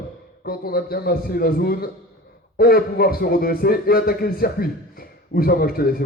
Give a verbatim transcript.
Quand on a bien massé la zone, on va pouvoir se redresser et attaquer le circuit. Où ça, moi je te laisse.